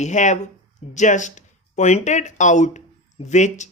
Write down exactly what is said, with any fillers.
We have just pointed out which